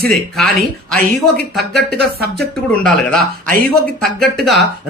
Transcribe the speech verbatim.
కానీ ఆ ఈగోకి తగ్గట్టుగా సబ్జెక్ట్ కూడా ఉండాలి కదా. ఆ ఈగోకి తగ్గట్టుగా